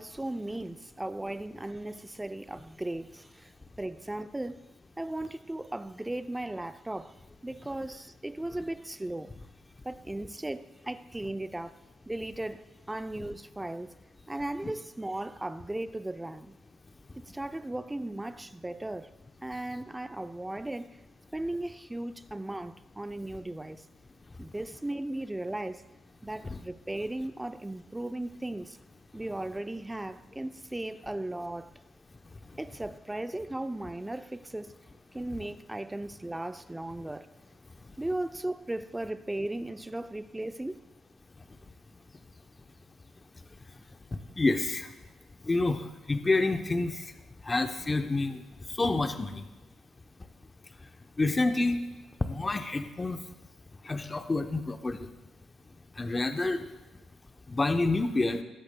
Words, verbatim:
also means avoiding unnecessary upgrades. For example, I wanted to upgrade my laptop because it was a bit slow, but instead I cleaned it up, deleted unused files, and added a small upgrade to the RAM. It started working much better, and I avoided spending a huge amount on a new device. This made me realize that repairing or improving things we already have can save a lot. It's surprising how minor fixes can make items last longer. Do you also prefer repairing instead of replacing? Yes, you know, repairing things has saved me so much money. Recently, my headphones have stopped working properly, and rather buying a new pair,